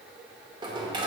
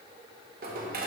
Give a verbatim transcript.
(no speech)